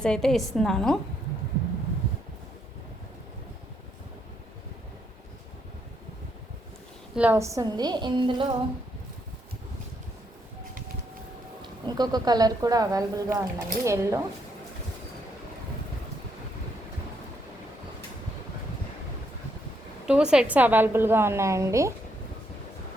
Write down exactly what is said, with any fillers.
అయితే ఇస్తున్నాను. ఇలా వస్తుంది. ఇందులో ఇంకొక కలర్ కూడా అవైలబుల్గా ఉందండి, ఎల్లో. టూ సెట్స్ అవైలబుల్గా ఉన్నాయండి.